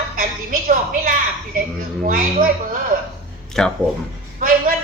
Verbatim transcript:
กันสิไม่โชคไม่ลาบสิได้ถือหวยด้วยเบอร์ครับผมด้วยเงิน